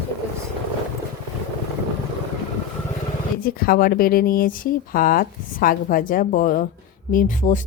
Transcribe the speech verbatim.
এই যে খাবার বেড়ে নিয়েছি, ভাত, শাক ভাজা, বিনস পোস্ত